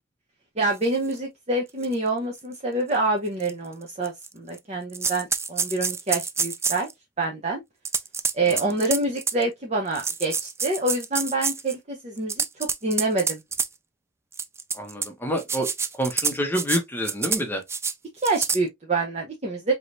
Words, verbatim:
Ya, benim müzik zevkimin iyi olmasının sebebi abimlerin olması aslında. Kendimden on bir on iki yaş büyükler benden. Eee, onların müzik zevki bana geçti. O yüzden ben kalitesiz müzik çok dinlemedim. Anladım ama o komşunun çocuğu büyüktü dedin değil mi bir de? iki yaş büyüktü benden. İkimiz de